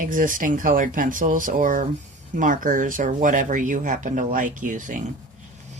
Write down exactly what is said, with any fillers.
existing colored pencils or markers or whatever you happen to like using.